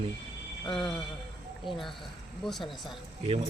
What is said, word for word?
ఈయన భూషణ సార్.